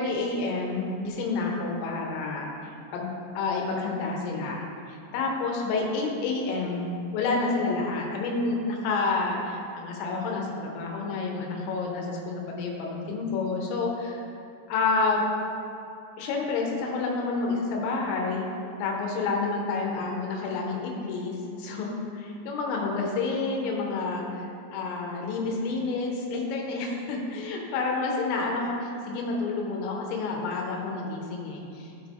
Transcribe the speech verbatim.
A M gising na ako para pag ah, ipaghanda sila. Tapos by eight A M wala na sila lahat. I mean naka ang asawa ko nasa trabaho na, yung anak ko nasa school na, pati yung pamangkin ko. So, ah, siyempre since ako lang naman mag-isa sa bahay, tapos wala naman tayong amo na kailangan i-please. So, yung mga hugasin, yung mga, ah, linis-linis, later na 'yan. Parang mas inaano ko, "Sige matulog muna ako," kasi nga maaga akong nagising, eh.